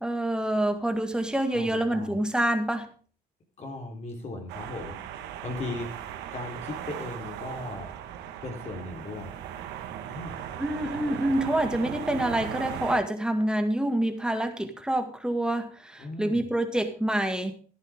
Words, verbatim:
เออ พอดู social เยอะ ๆ แล้วมันฟุ้งซ่านเปล่า? ก็มีส่วนครับผม บางทีการคิดไปเองมันก็เป็นส่วนหนึ่งด้วย อา อืม ๆ ๆ เขาอาจจะไม่ได้เป็นอะไรก็ได้ เขาอาจจะทำงานยุ่ง มีภารกิจครอบครัว อืหรือมีม พรอเจกต์ใหม่